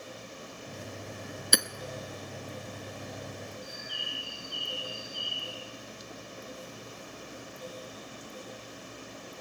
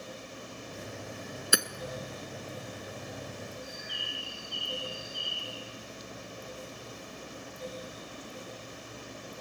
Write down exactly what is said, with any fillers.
(no speech)